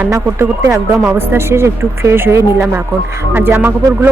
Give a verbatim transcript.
রান্না করতে করতে একদম অবস্থা শেষ, একটু ফ্রেশ হয়ে নিলাম এখন। আর জামা কাপড়গুলো